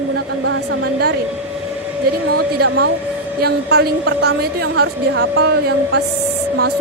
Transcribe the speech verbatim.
menggunakan bahasa Mandarin. Jadi mau tidak mau yang paling pertama itu yang harus dihafal yang pas masuk